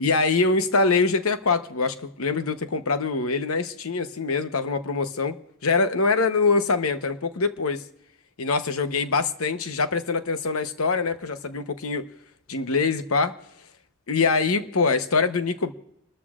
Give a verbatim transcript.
E aí eu instalei o G T A quatro. Eu acho que eu lembro de eu ter comprado ele na Steam, assim mesmo, tava numa promoção. Já era, não era no lançamento, era um pouco depois. E nossa, eu joguei bastante, já prestando atenção na história, né? Porque eu já sabia um pouquinho de inglês e pá. E aí, pô, a história do Nico